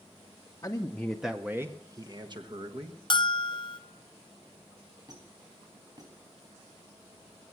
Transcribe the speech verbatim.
I didn't mean it that way, he answered hurriedly.